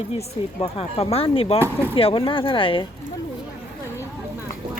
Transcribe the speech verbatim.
ยี่สิบบ่ค่ะประมาณนี่บ่ทุกเที่ยวเพิ่นมาเท่าไหร่